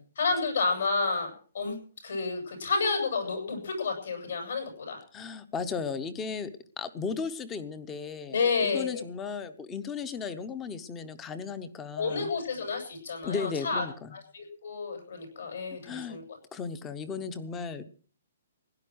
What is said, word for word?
사람들도 아마 엄 그 그 참여도가 높 높을 것 같아요 그냥 하는 것보다. 맞아요. 이게 아 못 올 수도 있는데 이거는 네. 정말 뭐 인터넷이나 이런 것만 있으면은 어느 가능하니까. 곳에서나 할 수 있잖아요. 네네. 차 안에서도 그러니까. 할 수 있고 그러니까 예 되게 좋은 것 같아요. 그러니까요. 이거는 정말